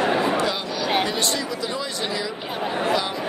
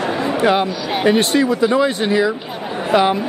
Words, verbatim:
Um, and you see with the noise in here, um,